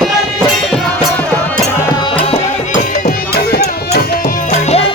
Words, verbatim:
(no speech)